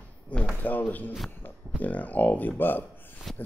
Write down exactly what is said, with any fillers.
you know, television, you know, all of the above.